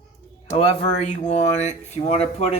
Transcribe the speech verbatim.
however you want it. If you want to put it